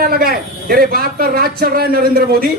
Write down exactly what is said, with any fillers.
लगा है तेरे बात पर राज चल रहा है नरेंद्र मोदी।